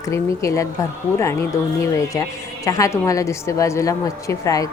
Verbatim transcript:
भाकरी मी केल्यात भरपूर आणि दोन्ही वेळच्या चहा तुम्हाला दिसते बाजूला, मच्छी फ्राय